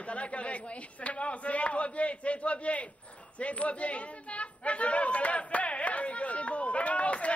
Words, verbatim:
T'as l'air correct. C'est bon, c'est bon. Tiens-toi bien, tiens-toi bien. Tiens-toi bien. C'est bon, c'est bon. C'est beau.